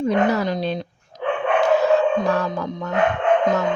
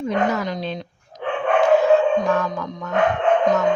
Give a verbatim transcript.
విన్నాను నేను. మా అమ్మమ్మ మా